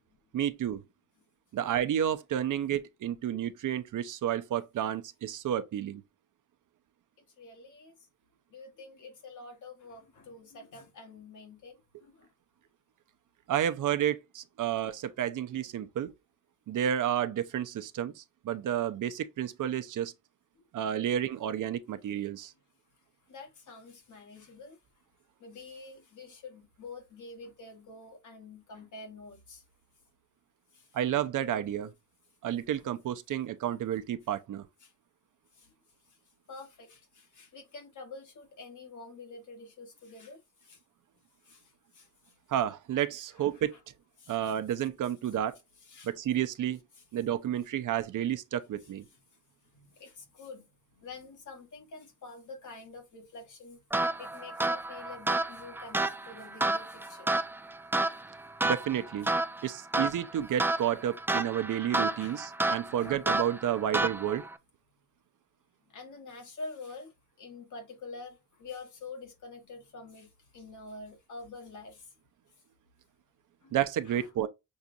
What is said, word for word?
Me too. The idea of turning it into nutrient rich soil for plants is so appealing. It really is. Do you think it's a lot of work to set up and maintain? I have heard it's uh, surprisingly simple. There are different systems, but the basic principle is just uh, layering organic materials. That sounds manageable. Maybe we should both give it a go and compare notes. I love that idea. A little composting accountability partner. Perfect. We can troubleshoot any worm related issues together. Ha, let's hope it uh, doesn't come to that. But seriously, the documentary has really stuck with me. It's good when something can spark the kind of reflection it makes you feel a bit more connected to the bigger picture. Definitely. It's easy to get caught up in our daily routines and forget about the wider world. And the natural world, in particular, we are so disconnected from it in our urban lives. That's a great point.